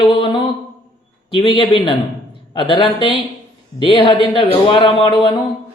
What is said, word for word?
ಮಾಡುವವನು ಕಿವಿಗೆ ಭಿನ್ನನು, ಅದರಂತೆ ದೇಹದಿಂದ ವ್ಯವಹಾರ ಮಾಡುವನು